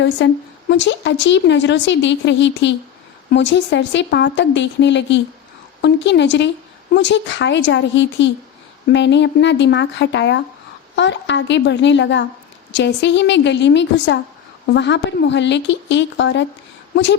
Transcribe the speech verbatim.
रोशन मुझे अजीब नज़रों से देख रही थी। मुझे सर से पांव तक देखने लगी। उनकी नज़रें मुझे खाए जा रही थी। मैंने अपना दिमाग हटाया और आगे बढ़ने लगा। जैसे ही मैं गली में घुसा, वहाँ पर मोहल्ले की एक औरत मुझे